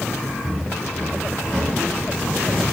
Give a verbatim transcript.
(no speech)